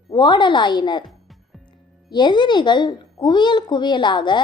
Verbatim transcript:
ஓடலாயினர். எதிரிகள் குவியல் குவியலாக